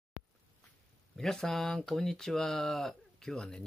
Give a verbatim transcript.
皆さんこんにちは。今日はね